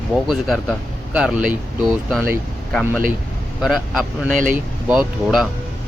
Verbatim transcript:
ਬਹੁਤ ਕੁਝ ਕਰਤਾ, ਘਰ ਲਈ, ਦੋਸਤਾਂ ਲਈ, ਕੰਮ ਲਈ, ਪਰ ਆਪਣੇ ਲਈ ਬਹੁਤ ਥੋੜ੍ਹਾ।